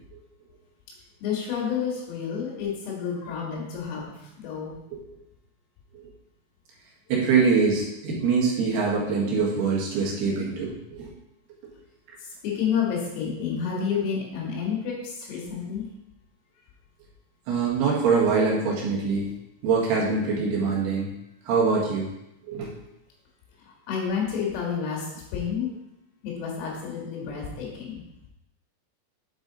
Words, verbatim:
The struggle is real. It's a good problem to have, though. It really is. It means we have a plenty of worlds to escape into. Speaking of escaping, have you been on any trips recently? Um, not for a while, unfortunately. Work has been pretty demanding. How about you? I went to Italy last spring. It was absolutely breathtaking.